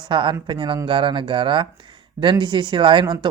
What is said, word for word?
penyelenggara negara, dan di sisi lain untuk